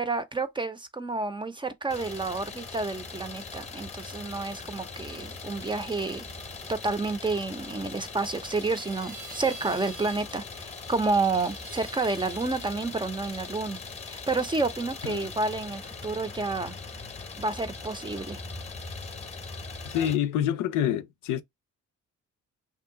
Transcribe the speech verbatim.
Era, creo que es como muy cerca de la órbita del planeta, entonces no es como que un viaje totalmente en, en el espacio exterior, sino cerca del planeta, como cerca de la luna también, pero no en la luna. Pero sí, opino que igual en el futuro ya va a ser posible. Sí, y pues yo creo que si es